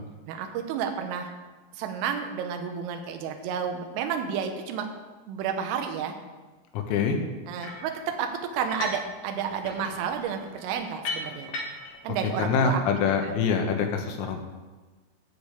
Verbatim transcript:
Nah, aku itu nggak pernah senang dengan hubungan kayak jarak jauh. Memang dia itu cuma beberapa hari ya. Oke. Nah, cuma tetep aku tuh karena ada ada ada masalah dengan kepercayaan Kak sebenarnya. Kan Oke, dari orang karena tua aku ada juga. iya, ada kasus orang